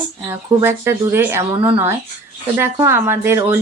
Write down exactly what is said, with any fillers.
খুব একটা দূরে এমনও নয়। তো দেখো আমাদের